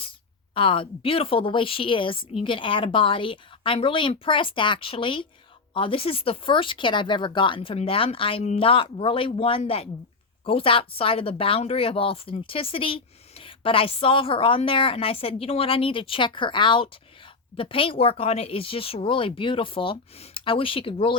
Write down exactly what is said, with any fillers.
uh, beautiful the way she is. You can add a body. I'm really impressed, actually. Uh, this is the first kit I've ever gotten from them. I'm not really one that goes outside of the boundary of authenticity, but I saw her on there and I said, you know what, I need to check her out. The paintwork on it is just really beautiful. I wish you could really